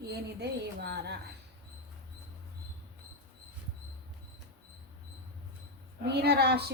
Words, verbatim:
ಏನಿದೆ ಈ ವಾರ? ಮೀನರಾಶಿ